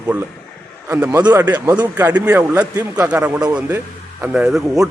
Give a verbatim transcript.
போடல. அந்த மது அடி மதுவுக்கு அடிமையாக உள்ள திமுக காரன் கூட வந்து அந்த இதுக்கு ஓட்டு